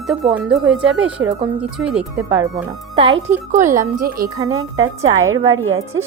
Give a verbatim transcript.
তো বন্ধ হয়ে যাবে সেরকম কিছুই দেখতে পারবো না। তাই ঠিক করলাম যে এখানে একটা চায়ের বাড়ি আছে